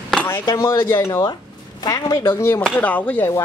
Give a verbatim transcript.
Rồi cây mưa là về nữa. Bán không biết được nhiêu mà cái đồ có về hoài.